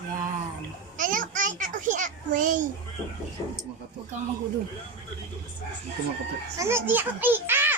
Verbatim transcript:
Yan. Alam ay ako si Akway. Huwag kang magulo. Ano di ako ay ah!